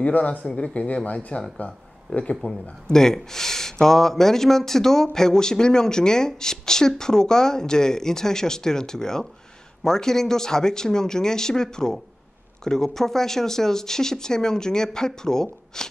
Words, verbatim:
이런 학생들이 굉장히 많지 않을까 이렇게 봅니다. 네, 어, 매니지먼트도 백오십일 명 중에 십칠 퍼센트가 이제 인터내셔널 스튜던트고요. 마케팅도 사백칠 명 중에 십일 퍼센트, 그리고 프로페셔널 세일즈 칠십삼 명 중에 팔 퍼센트,